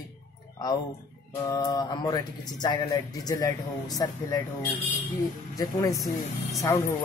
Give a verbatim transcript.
आमर ये किसी चाइना लाइट डीजे लाइट हो सर्फी लाइट हो कि जेकोसी साउंड हो